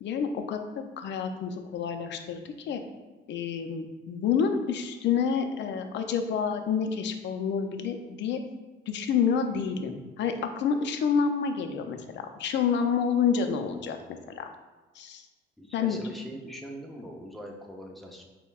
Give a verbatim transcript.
Yani, o kadar hayatımızı kolaylaştırdı ki, emm, bunun üstüne, eee, acaba ne keşfolunabilir diye düşünmüyor değilim. Hani, aklıma ışınlanma geliyor mesela. Işınlanma olunca ne olacak mesela? Hiç Sen ne mesela şeyi düşündün mü? Uzay kolonizasyon